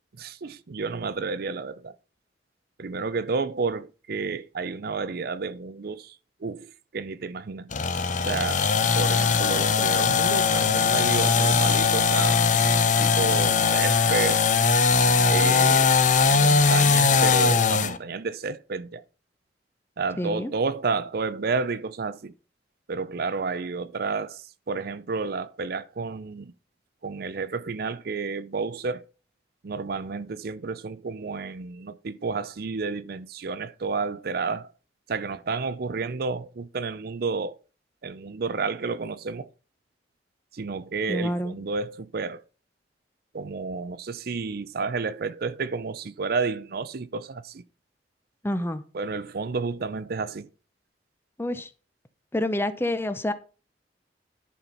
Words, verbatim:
Yo no me atrevería, la verdad. Primero que todo porque hay una variedad de mundos, uff, que ni te imaginas. O sea, por ejemplo, los primeros mundos van a ser medio normalitos, o sea, tipo césped, eh, montañas, pero o sea, montañas de césped ya. O sea, todo, Sí. todo está, todo es verde y cosas así. Pero claro, hay otras, por ejemplo, las peleas con, con el jefe final, que es Bowser, normalmente siempre son como en unos tipos así de dimensiones todas alteradas. O sea, que no están ocurriendo justo en el mundo, el mundo real que lo conocemos, sino que el Claro. fondo es súper, como, no sé si sabes el efecto este, como si fuera de hipnosis y cosas así. Ajá. Bueno, el fondo justamente es así. Uy. Pero mira que, o sea,